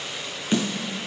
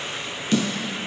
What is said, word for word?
(no speech)